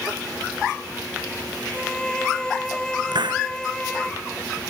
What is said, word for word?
(no speech)